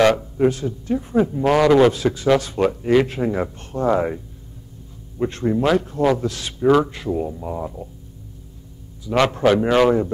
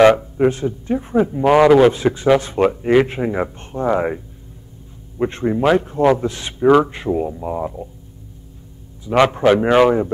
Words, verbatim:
Uh, there's a different model of successful aging at play, which we might call the spiritual model. It's not primarily about